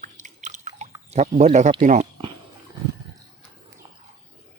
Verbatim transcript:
ครับเบิดแล้วครับพี่น้อง